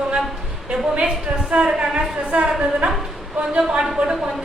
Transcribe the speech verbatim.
எப்பவுமே ஸ்ட்ரெஸ்ஸாக இருக்காங்க, ஸ்ட்ரெஸ்ஸாக இருந்ததுன்னா கொஞ்சம் பாட்டு போட்டு கொஞ்சம்